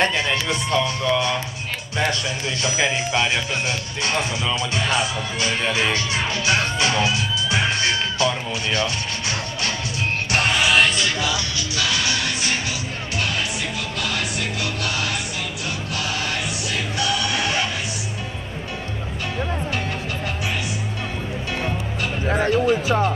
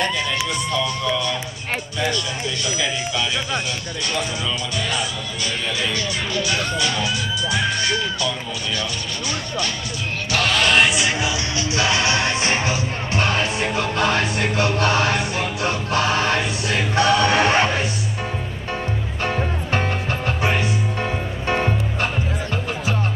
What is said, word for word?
Legyen egy összhang a versenyző és a kerékpárja között. Én azt gondolom, hogy látható egy elég finom harmónia. Bicycle, bicycle, bicycle, bicycle, bicycle, bicycle.